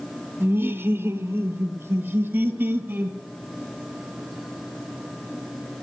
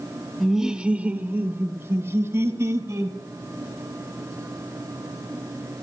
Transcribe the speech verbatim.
(no speech)